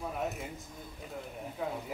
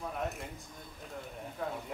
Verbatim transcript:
那来原汁那个干。